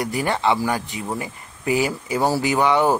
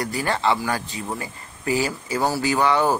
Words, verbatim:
দিনে আপনার জীবনে প্রেম এবং বিবাহ